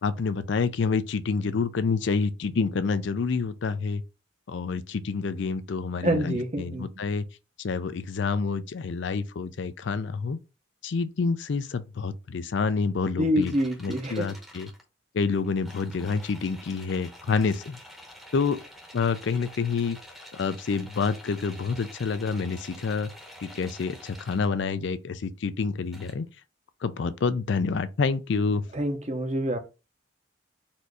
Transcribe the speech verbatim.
आपने बताया कि हमें चीटिंग ज़रूर करनी चाहिए, चीटिंग करना ज़रूरी होता है और चीटिंग का गेम तो हमारी हाँ जी। लाइफ में होता है, चाहे वो एग्ज़ाम हो, चाहे लाइफ हो, चाहे खाना हो। चीटिंग से सब बहुत परेशान हैं, बहुत जी, लोग जी, बेवकूफ़ हैं, जी। अच्छी बात है। कई लोगों ने बहुत जगह चीटिंग की है खाने से। तो अ, कहीं न कहीं आपसे बात कर, कर बहुत अच्छा लगा, मैंने सीखा कि कैसे अच्छा खाना बनाया जाए, कैसे चीटिंग करी जाए। आपका बहुत-बहुत धन्यवाद। Thank you. थैंक यू, मुझे भी आप